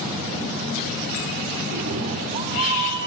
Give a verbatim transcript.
(no speech)